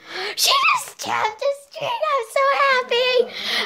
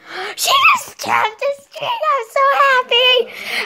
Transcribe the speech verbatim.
She just jumped a string. I'm so happy.